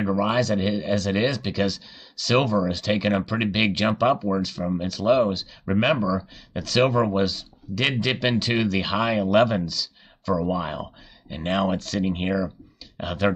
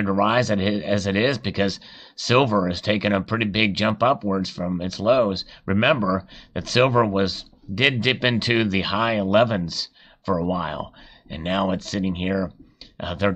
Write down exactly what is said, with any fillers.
to rise as it is because silver has taken a pretty big jump upwards from its lows. Remember that silver was did dip into the high elevens for a while, and now it's sitting here uh,